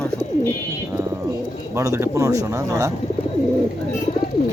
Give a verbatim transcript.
বড় দুটো পনেরোশো না জোড়া।